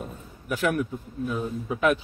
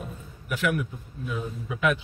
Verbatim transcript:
La ferme ne peut, ne, ne peut pas être